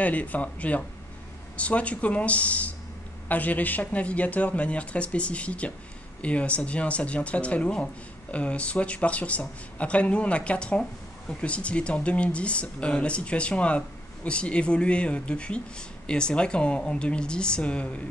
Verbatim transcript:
elle est, enfin, je veux dire, soit tu commences à gérer chaque navigateur de manière très spécifique et euh, ça devient, ça devient très très lourd, euh, soit tu pars sur ça. Après, nous, on a quatre ans, donc le site, il était en deux mille dix, euh, ouais. La situation a aussi évolué euh, depuis, et c'est vrai qu'en en deux mille dix, euh,